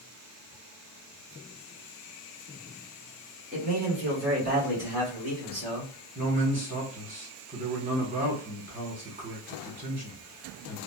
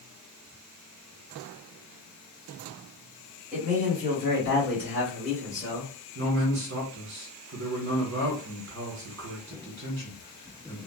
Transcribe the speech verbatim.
It made him feel very badly to have her leave him so. No men stopped us, for there were none about from the Palace of Corrective Detention.